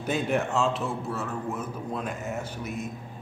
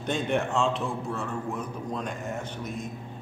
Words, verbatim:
I think that Otto brother was the one that actually